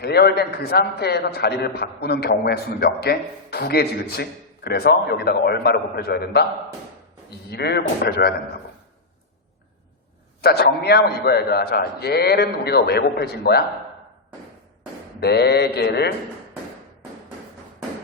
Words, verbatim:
배열된 그 상태에서 자리를 바꾸는 경우의 수는 몇 개? 두 개지, 그치? 그래서 여기다가 얼마를 곱해줘야 된다? 이를 곱해줘야 된다고. 자, 정리하면 이거야, 얘들아. 자, 얘는 우리가 왜 곱해진 거야? 네 개를